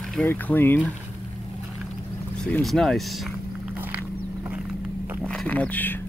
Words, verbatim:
Very clean. Seems nice. Not too much